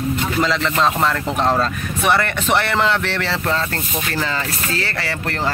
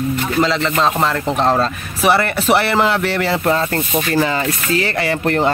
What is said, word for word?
malaglag mga kumaring kong kaura. So, so ayan mga bebe, yan po ang ating coffee na stick. Ayan po yung